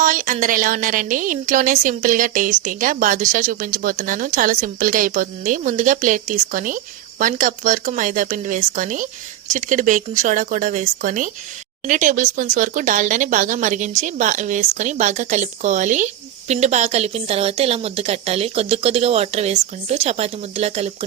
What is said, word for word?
All అందరు ఎలా ఉన్నారండి? ఇంట్లోనే సింపుల్ గా టేస్టీగా బాదుషా చూపించబోతున్నాను. చాలా సింపుల్ గా అయిపోతుంది. ముందుగా ప్లేట్ తీసుకొని వన్ కప్ వరకు మైదా పిండి వేసుకొని చిటికెడు బేకింగ్ సోడా కూడా వేసుకొని రెండు టేబుల్ స్పూన్స్ వరకు డాల్డాని బాగా మరిగించి వేసుకొని బాగా కలుపుకోవాలి. పిండి బాగా కలిపిన తర్వాత ఇలా ముద్ద కట్టాలి. కొద్ది కొద్దిగా వాటర్ వేసుకుంటూ చపాతీ ముద్దలా కలుపుకుని